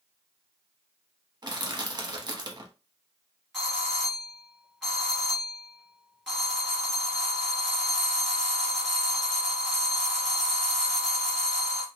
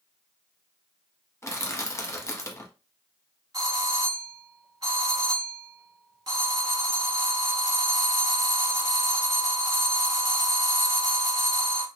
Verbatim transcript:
(no speech)